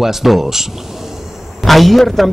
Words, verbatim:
dos. Ayer también